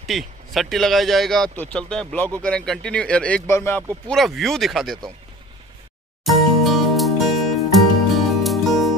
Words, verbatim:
सट्टी सट्टी लगाया जाएगा। तो चलते हैं, ब्लॉग को करें कंटिन्यू और एक बार मैं आपको पूरा व्यू दिखा देता हूँ।